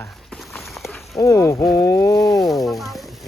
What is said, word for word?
โอ้โห